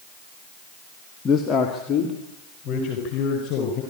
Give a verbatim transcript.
This accident, which appeared so